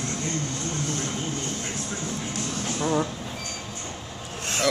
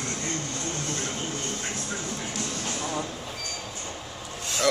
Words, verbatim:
Uh-huh.